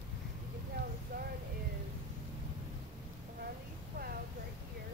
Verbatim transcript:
You can tell the sun is behind these clouds right here.